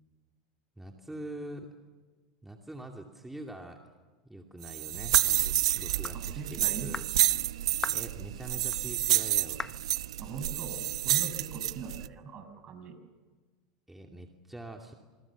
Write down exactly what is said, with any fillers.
夏夏まず梅雨が良くないよね。まずろくがつしちがつえめちゃめちゃ梅雨嫌いだよ。あ、本当。俺は結構好きなんだよね、あの感じ。えめっちゃ